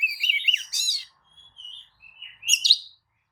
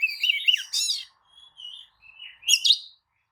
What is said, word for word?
(no speech)